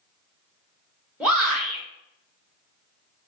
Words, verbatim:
Why?